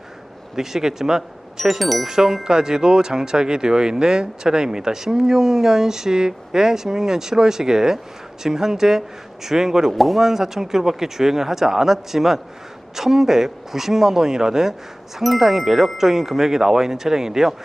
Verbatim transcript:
느끼시겠지만 최신 옵션까지도 장착이 되어 있는 차량입니다. 십육 년식에 십육 년 칠월식에 지금 현재 주행거리 오만 사천 킬로미터 밖에 주행을 하지 않았지만 천백구십만 원이라는 상당히 매력적인 금액이 나와 있는 차량인데요.